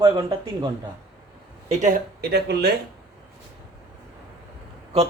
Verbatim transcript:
কয় ঘন্টা? তিন ঘন্টা। এটা এটা করলে কত?